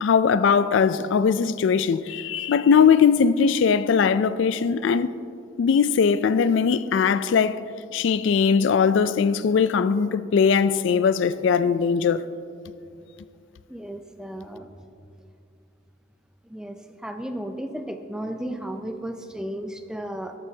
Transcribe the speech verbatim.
how about us, how is the situation. But now we can simply share the live location and be safe. And there are many apps like She Teams, all those things who will come into play and save us if we are in danger. Yes, uh, yes. Have you noticed the technology how it was changed? Uh,